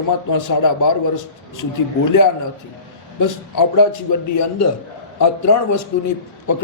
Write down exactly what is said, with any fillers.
પરમાત્મા સાડા બાર વર્ષ સુધી બોલ્યા નથી. બસ આપણા જીવનની અંદર આ ત્રણ વસ્તુની